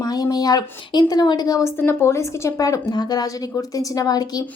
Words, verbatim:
మాయమయ్యాడు. ఇంతలో అటుగా వస్తున్న పోలీస్కి చెప్పాడు. నాగరాజుని గుర్తించిన వాడికి